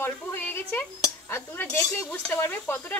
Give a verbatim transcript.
অল্প হয়ে গেছে আর তোমরা দেখলেই বুঝতে পারবে কতটা